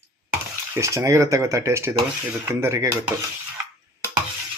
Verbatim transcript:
ಎಷ್ಟು ಚೆನ್ನಾಗಿರುತ್ತೆ ಗೊತ್ತಾ ಟೇಸ್ಟ್ ಇದು ಇದು ತಿಂದವರಿಗೆ ಗೊತ್ತು.